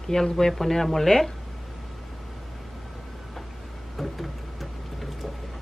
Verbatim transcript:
que ya los voy a poner a moler.